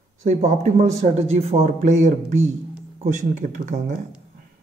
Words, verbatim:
So இப்போ optimal strategy for player B question கேட்டிருக்காங்க.